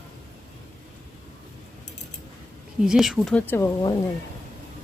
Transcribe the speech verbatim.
কি যে শুট হচ্ছে ভগবান জানে।